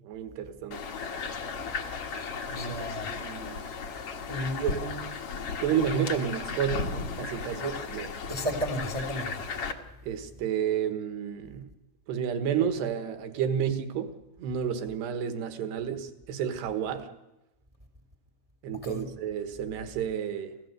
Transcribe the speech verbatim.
Muy interesante. Yo me imagino con mi mascota, la situación. Exactamente, exactamente. Este, pues mira, al menos eh, aquí en México, uno de los animales nacionales es el jaguar. Entonces okay. se me hace